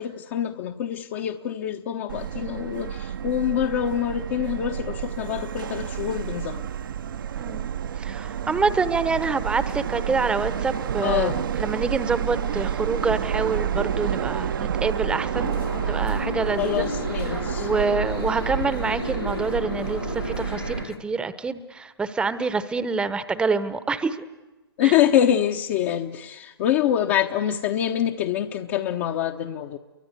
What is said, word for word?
لِك أصحابنا كنا كل شوية كل أسبوع مع بعضينا و ومرّة ومرّتين، إحنا دلوقتي لو شُفنا بعض كل تلات شهور بنزغرط. إمم. عامةً يعني أنا هابعت لِك كده على واتساب آه. لمّا نيجي نضبّط خروجة نحاول برضه نبقى نتقابل أحسن، تبقى حاجة لذيذة، خلاص و ماشي. وهاكمّل معاكِ الموضوع ده لإن لسه في تفاصيل كتير أكيد، بس عندي غسيل محتاجة ألمّه. ماشي يعني. روحي وابعت أو مستنية منِّك الlink نكمّل مع بعض الموضوع.